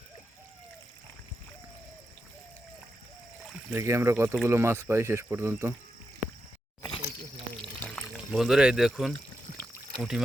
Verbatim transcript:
দেখি আমরা কতগুলো মাছ পাই শেষ পর্যন্ত। বন্ধুরা এই দেখুন পুঁটি